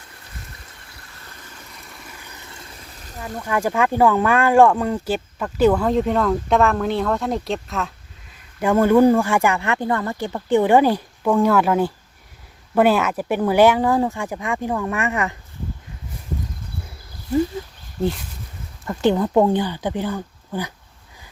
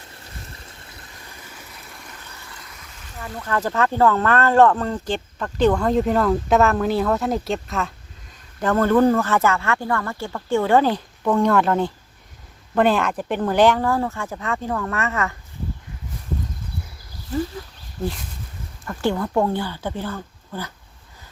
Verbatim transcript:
หนูค่ะจะพาพี่น้องมาเลาะมึงเก็บผักติ๋วเขาอยู่พี่น้องแต่ว่ามื้อนี้เขาท่านได้เก็บค่ะเดี๋ยวมือรุ่นหนูค่ะจะพาพี่น้องมาเก็บผักติ๋วเด้อนี่ปวงยอดเรานี่บนนี้อาจจะเป็นมือแรงเนาะหนูค่ะจะพาพี่น้องมาค่ะนี่ผักติ๋วเขาปวงยอดแต่พี่น้องคุณนะ